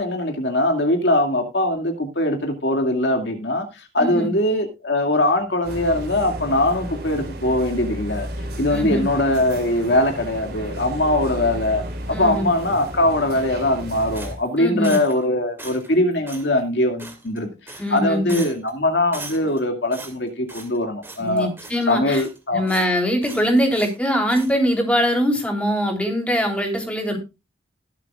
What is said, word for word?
என்ன நினைக்குதுன்னா, அந்த வீட்ல அவங்க அப்பா வந்து குப்பை எடுத்துட்டு போறதில்ல அப்டின்னா, அது ம்ஹ்ம். வந்து அ ஒரு ஆண் குழந்தையா இருந்தா, அப்ப நானும் குப்பை எடுத்து போ வேண்டியது இல்ல. இது வந்து ம்ஹ்ம். என்னோட வேல கிடையாது. அம்மாவோட வேல. அப்ப ம்ஹ்ம். அம்மான்னா அக்காவோட வேலையா தான் அது மாறும். அப்டின்ற ம்ஹ்ம். ஒரு ஒரு பிரிவினை வந்து அங்கேயே வந்துருது. அத வந்து ம்ஹ்ஹ்ம். நம்ம தான் வந்து ஒரு பழக்கமுறைக்கு கொண்டு வரணும். ஆ நிச்சயமா. சமையல் ஆ. நம்ம வீட்டு குழந்தைகளுக்கு ஆண், பெண் இருபாலரும் சமம் அப்டின்ற அவங்கள்ட்ட சொல்லி தரணும்.